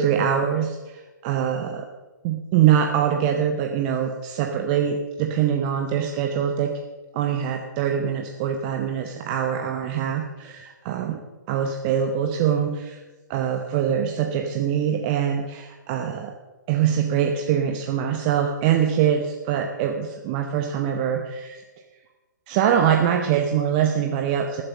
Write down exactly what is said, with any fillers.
three hours, uh, not all together, but, you know, separately depending on their schedules. They c only had thirty minutes, forty-five minutes, hour, hour and a half. Um, I was available to 'em, uh, for their subjects in need, and, uh, it was a great experience for myself and the kids, but it was my first time ever so I don't like my kids more or less than anybody else.